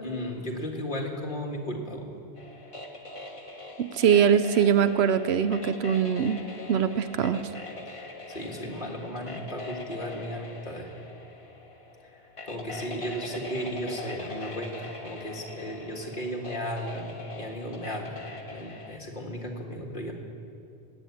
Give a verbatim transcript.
Mm, yo creo que igual es como mi culpa, po. Sí, él, sí, yo me acuerdo que dijo que tú n- no lo pescabas. Sí, soy malo para cultivar mis amistades. Como que sí, yo sé que ellos se, a mí me cuesta, como que es, eh, yo sé que ellos me hablan, mis amigos me hablan, me- me- se comunican conmigo, pero yo no.